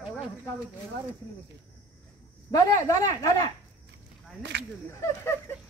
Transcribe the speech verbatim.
दादा दादा दादा